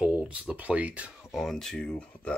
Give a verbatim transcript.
folds the plate onto that